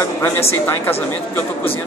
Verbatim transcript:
Vai me aceitar em casamento porque eu tô cozinhando